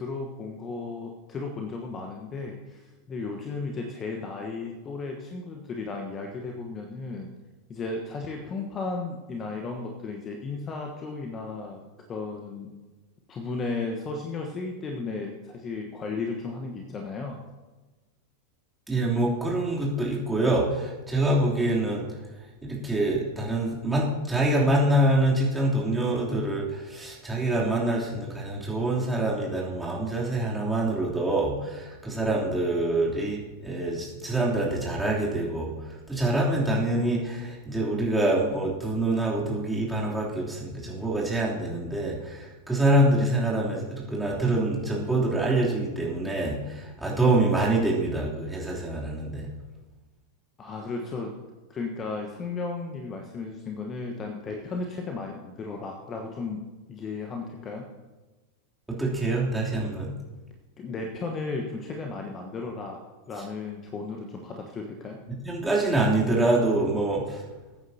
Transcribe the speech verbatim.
들어본 거 들어본 적은 많은데 근데 요즘 이제 제 나이 또래 친구들이랑 이야기를 해 보면은 이제 사실 평판이나 이런 것들은 이제 인사 쪽이나 그런 부분에서 신경을 쓰기 때문에 사실 관리를 좀 하는 게 있잖아요. 예 뭐 그런 것도 있고요. 제가 보기에는 이렇게 다른 만 자기가 만나는 직장 동료들을 자기가 만날 수 있는 가장 좋은 사람이라는 마음 자세 하나만으로도 그 사람들이 에, 저 사람들한테 잘하게 되고 또 잘하면 당연히 이제 우리가 뭐 두 눈하고 두 귀 입 하나밖에 없으니까 정보가 제한되는데 그 사람들이 생활하면서 듣거나 들은 정보들을 알려주기 때문에 아 도움이 많이 됩니다. 그 회사 생활하는데. 아 그렇죠. 그러니까 성명님이 말씀해 주신 거는 일단 "내 편을 최대한 많이 만들어라."라고 좀 이해하면 될까요? 어떻게요? 다시 한번. 그 "내 편을 좀 최대한 많이 만들어라."라는 조언으로 좀 받아들여도 될까요? 몇 편까지는 아니더라도 뭐